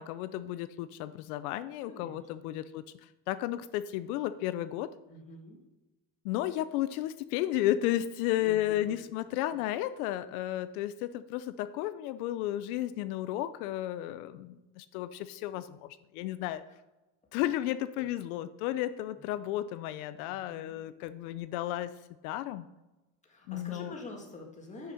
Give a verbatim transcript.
У кого-то будет лучше образование, у кого-то будет лучше Так оно, кстати, и было первый год. Но я получила стипендию. То есть, э, несмотря на это, э, то есть это просто такой у меня был жизненный урок, э, что вообще всё возможно. Я не знаю, то ли мне это повезло, то ли это вот работа моя, да, э, как бы не далась даром, А скажи, но пожалуйста, ты знаешь